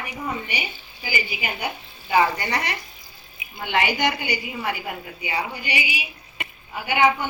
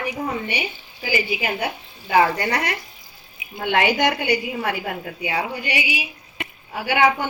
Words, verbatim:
देखो हमने कलेजी के अंदर डाल देना है। मलाईदार कलेजी हमारी बनकर तैयार हो जाएगी। अगर आपको